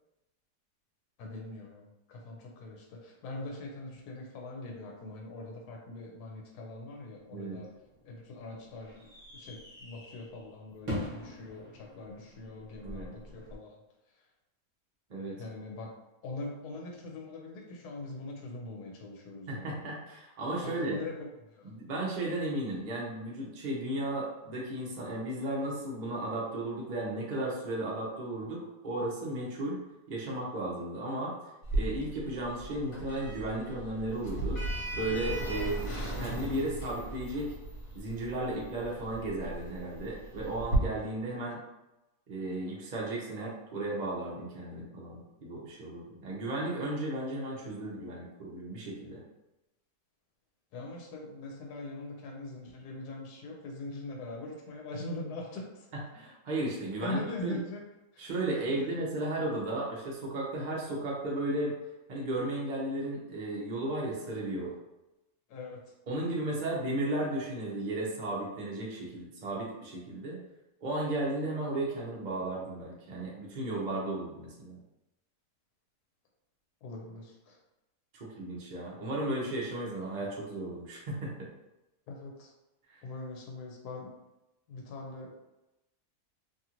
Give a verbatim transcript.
Ha, bilmiyorum. Kafam çok karıştı. Ben burada Şeytan Üçgeni falan geliyor aklıma. Hani orada da farklı bir manyetik alan var ya. Evet. Orada e, bütün araçlar şey batıyor falan, böyle düşüyor. Uçaklar düşüyor, gemiler Evet. batıyor falan. Evet. Yani bak, ona, ona ne çözüm bulabildik ki şu an biz buna çözüm bulmaya çalışıyoruz yani. Ama Aklıma şöyle, direkt o geliyor. ben şeyden eminim. Yani vücut şey dünyadaki insan, yani bizler nasıl buna adapte olurduk veya ne kadar sürede adapte olurduk, orası meçhul, yaşamak lazımdı. Ama e, ilk yapacağımız şey muhtemelen güvenlik önlemleri olurdu. Böyle e, kendi bir yere sabitleyecek zincirlerle, iplerle falan gezerdin herhalde. Ve o an geldiğinde hemen e, yükseleceksin, eğer oraya bağlardın kendini falan gibi bir şey olurdu. Yani güvenlik önce bence hemen çözülür, güvenlik problemi bir şekilde. Ya ama işte mesela yanında kendini zincirleyebileceğin bir şey yok ve zincirinle beraber uçmaya başladın. Ne yapacaksın? Hayır, işte O güvenlik nereye çözüm gelecek? şöyle: evde mesela her odada, işte sokakta her sokakta böyle, hani görme engellilerin e, yolu var ya, sarı bir yol. Evet. Onun gibi mesela demirler döşenirdi yere sabitlenecek şekilde, sabit bir şekilde. O an geldiğinde hemen oraya kendini bağlardın belki. Yani bütün yollarda olurdu mesela. Olabilir. Çok ilginç ya. Umarım öyle bir şey yaşamayız ama hayat çok zor olmuş. Evet. Umarım yaşamayız. Ben bir tane